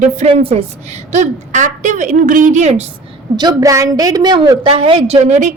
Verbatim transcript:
Differences. तो active ingredients जो branded में होता है जेनेरिक